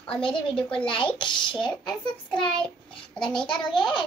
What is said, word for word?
और मेरे वीडियो को लाइक, शेयर और सब्सक्राइब अगर नहीं करोगे